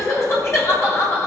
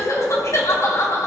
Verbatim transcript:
(no speech)